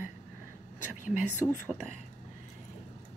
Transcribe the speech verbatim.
जब ये महसूस होता है